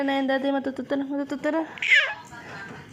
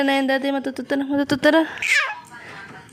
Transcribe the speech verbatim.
Ano yung dati matututo na, matututo na.